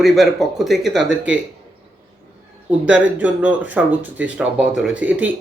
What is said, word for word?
পরিবারের পক্ষ থেকে তাদেরকে উদ্ধারের জন্য সর্বোচ্চ চেষ্টা অব্যাহত রয়েছে। এটি